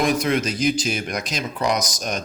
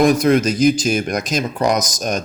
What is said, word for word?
Going through the YouTube, and I came across uh,